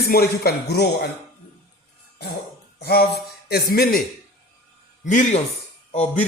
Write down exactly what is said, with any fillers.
this molecule can grow and have as many millions or billions